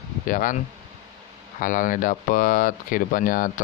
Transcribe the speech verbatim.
ya kan, halalnya dapat, kehidupannya